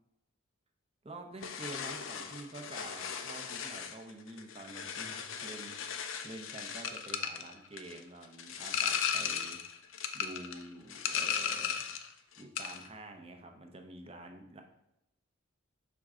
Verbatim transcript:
รอบเล่นเกมนั้นของพี่ก็จะรอบที่เท่าไหร่ก็วิ่งวิ่งไปเล่นเล่นเล่นกันก็จะไปหาร้านเกมนอนถ้าแบบไปดูอยู่ตามห้างเงี้ยครับมันจะมีร้าน